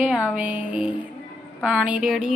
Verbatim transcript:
આવે પાણી રેડી